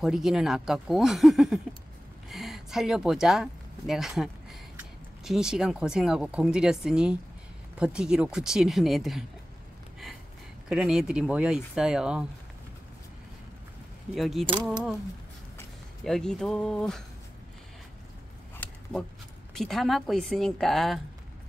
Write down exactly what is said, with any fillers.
버리기는 아깝고 살려보자. 내가 긴 시간 고생하고 공들였으니 버티기로 굳히는 애들, 그런 애들이 모여 있어요. 여기도 여기도 뭐 비 다 맞고 있으니까